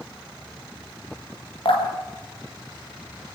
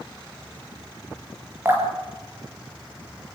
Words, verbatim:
(no speech)